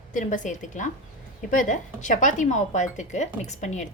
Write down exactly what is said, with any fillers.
திரும்ப சேர்த்துக்கலாம். இப்போ இதை சப்பாத்தி மாவு பதத்துக்கு மிக்ஸ் பண்ணி எடுத்து